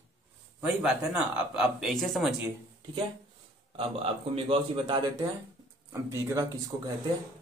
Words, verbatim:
वही बात है ना, आप आप ऐसे समझिए, ठीक है। अब आपको मेगावाट बता देते हैं, बीघा किसको कहते हैं।